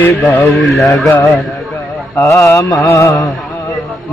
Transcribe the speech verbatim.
bowl लगा आमा